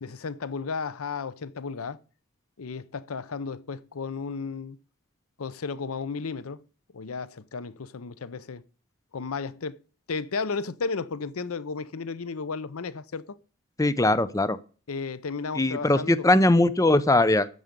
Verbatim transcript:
de sesenta pulgadas a ochenta pulgadas, y estás trabajando después con un con cero coma uno milímetros, o ya cercano incluso muchas veces con mallas tres. Te, te hablo en esos términos porque entiendo que como ingeniero químico igual los manejas, ¿cierto? Sí, claro, claro. Eh, terminamos y, pero sí extraña mucho esa área.